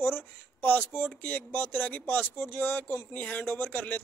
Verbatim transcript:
और पासपोर्ट की एक बात रह गई, पासपोर्ट जो है कंपनी हैंड ओवर कर लेती